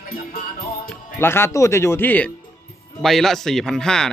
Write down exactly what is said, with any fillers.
ราคาตู้จะอยู่ที่ใบละ สี่พันห้าร้อย